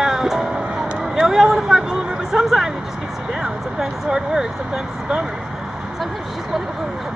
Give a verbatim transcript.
Um, you know, we all want to fly Boulevard, but sometimes it just gets you down. Sometimes it's hard work. Sometimes it's a bummer. Sometimes you just want to go home.